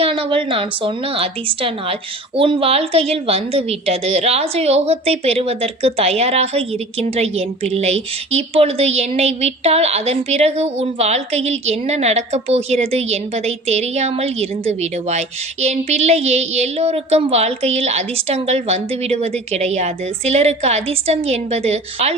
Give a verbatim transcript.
சரியானவள் நான் சொன்ன அதிர்ஷ்ட நாள் உன் வாழ்க்கையில் வந்துவிட்டது. ராஜயோகத்தை பெறுவதற்கு தயாராக இருக்கின்ற என் பிள்ளை, இப்பொழுது என்னை விட்டால் அதன் பிறகு உன் வாழ்க்கையில் என்ன நடக்கப் போகிறது என்பதை தெரியாமல் இருந்து விடுவாய். என் பிள்ளையே, எல்லோருக்கும் வாழ்க்கையில் அதிர்ஷ்டங்கள் வந்துவிடுவது கிடையாது. சிலருக்கு அதிர்ஷ்டம் என்பது